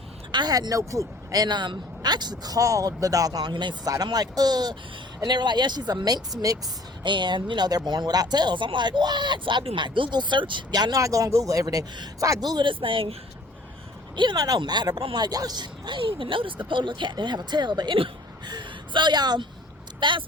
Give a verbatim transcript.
I had no clue. And um, I actually called the doggone Humane Society. I'm like, uh, and they were like, yeah, she's a Manx mix. And, you know, they're born without tails. I'm like, what? So I do my Google search. Y'all know I go on Google every day. So I Google this thing. Even though it don't matter, but I'm like, gosh, I didn't even notice the poor little cat didn't have a tail. But anyway, so y'all, fast